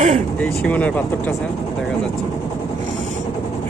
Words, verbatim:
এই সীমানার পাথরটা স্যার দেখা যাচ্ছে।